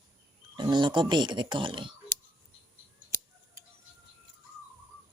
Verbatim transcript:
ดังนั้นเราก็เบรกไปก่อนเลย